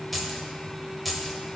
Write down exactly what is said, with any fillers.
(no speech)